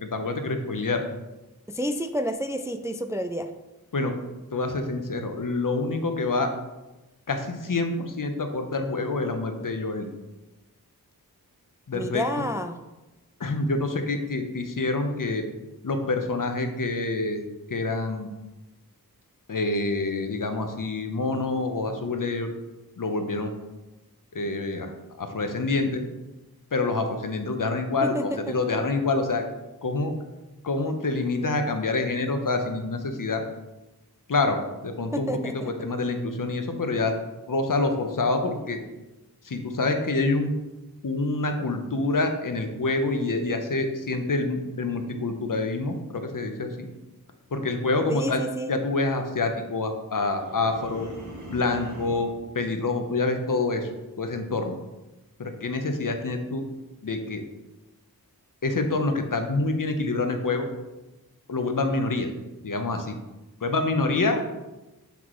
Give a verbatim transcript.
¿Qué tal? ¿Cuál te quiero spoilear? Sí, sí, con la serie sí, estoy súper al día. Bueno, te voy a ser sincero, lo único que va casi cien por ciento acorde al juego es la muerte de Joel. Del Mirá, resto, yo no sé qué, qué- qué hicieron que los personajes que, que eran, eh, digamos así, monos o azules, lo volvieron eh, afrodescendientes, pero los afrodescendientes los dejaron igual, o sea, te los dejaron igual, o sea, ¿cómo, cómo te limitas a cambiar de género, o sea, sin ninguna necesidad? Claro, de pronto un poquito por temas de la inclusión y eso, pero ya roza lo forzado porque si tú sabes que ya hay un- una cultura en el juego y ya, ya se siente el, el multiculturalismo, creo que se dice así, porque el juego como sí, sí, tal, ya tú sí. ves asiático, a- a- afro, blanco, pelirrojo, tú ya ves todo eso, todo ese entorno. Pero ¿qué necesidad tienes tú de que ese entorno que está muy bien equilibrado en el juego lo vuelvan minoría, digamos así? Vuelvan minoría